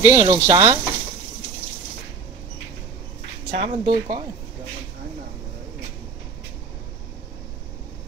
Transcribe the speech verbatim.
Cái này lồng xá. Xá bên tôi có.